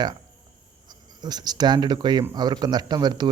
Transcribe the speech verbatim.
stand എടുക്കുകയും അവർക്ക് നഷ്ടം വരുത്തുകയും